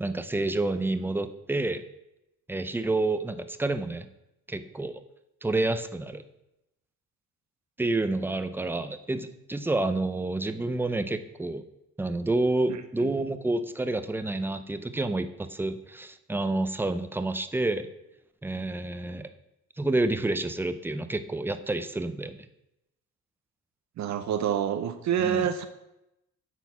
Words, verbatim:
なんか正常に戻って、えー疲労、なんか疲れもね、結構取れやすくなるっていうのがあるから、え、じ実はあの自分もね、結構、あのどう、どうもこう疲れが取れないなっていう時はもう一発、あのサウナかまして、えーそこでリフレッシュするっていうのは結構やったりするんだよね。なるほど。僕、うん。